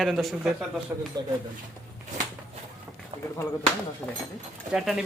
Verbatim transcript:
দর্শকদের দর্শকদের দেখাই দেন ভালো কথা নশো টাকা চারটা